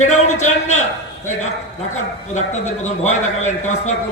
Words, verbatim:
এটাও উনি চান না, তাই ডাক্তারদের প্রথম ভয় দেখালেন, ট্রান্সফার